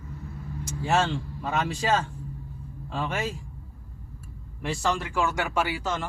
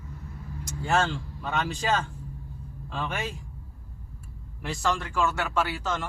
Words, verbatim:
Yan, marami siya. Okay. May sound recorder pa rito, no?